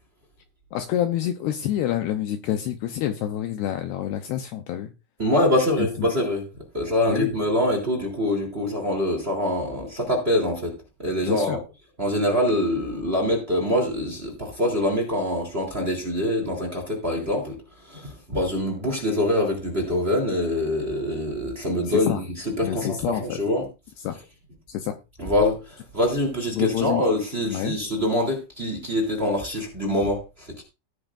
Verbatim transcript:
Parce que la musique aussi, la, la musique classique aussi, elle favorise la, la relaxation, t'as vu? Ouais, bah c'est vrai, Elle- bah c'est vrai. Ça a un Ah oui, rythme lent et tout, du coup, du coup, ça rend le, ça rend, ça t'apaise en fait. Et les bien sûr. gens, en général, la mettent. Moi, je- je- parfois, je la mets quand je suis en train d'étudier dans un café, par exemple. Bah, je me bouche les oreilles avec du Beethoven et ça me C'est donne ça. une super Mais c'est ça, en concentration, tu fait. vois. C'est ça. C'est ça. Voilà. Vas-y, une petite Je vais poser question. une... Euh, si, si Ouais. je te demandais qui, qui était ton artiste du moment, c'est qui?